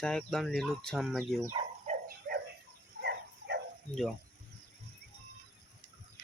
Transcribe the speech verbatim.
ત્યાં એકદમ લીલુંછમમાં જેવું જો